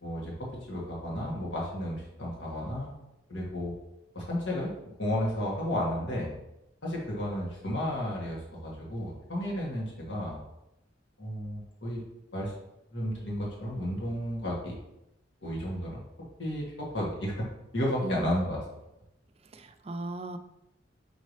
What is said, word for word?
뭐 이제 커피집을 가거나 뭐 맛있는 음식점 가거나 그리고 뭐 산책을 공원에서 하고 왔는데 사실 그거는 주말이었어 가지고 평일에는 제가 어 거의 말씀드린 것처럼 운동 가기 뭐 이 정도랑 커피 픽업하기 이거 이거밖에 안 하는 것 같습니다. 아.